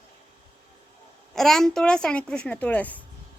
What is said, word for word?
राम तुळस आणि कृष्ण तुळस